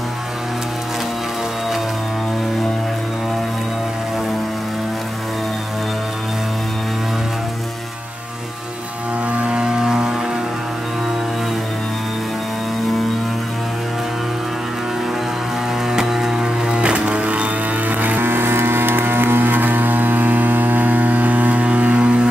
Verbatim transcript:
(no speech)